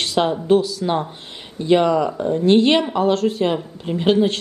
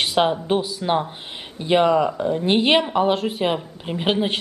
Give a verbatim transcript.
часа до сна я не ем, а ложусь я примерно